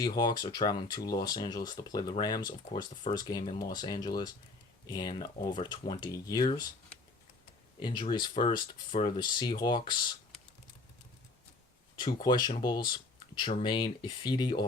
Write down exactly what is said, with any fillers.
Seahawks are traveling to Los Angeles to play the Rams. Of course, the first game in Los Angeles in over twenty years. Injuries first for the Seahawks. Two questionables. Jermaine Ifedi